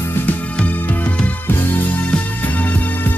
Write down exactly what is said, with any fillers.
(no speech)